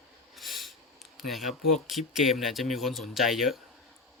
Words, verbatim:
เนี่ยครับพวกคลิปเกมเนี่ยจะมีคนสนใจเยอะ